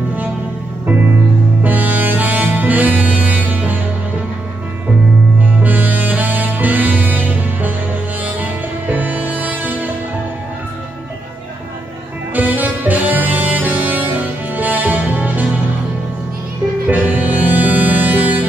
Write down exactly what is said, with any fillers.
(no speech)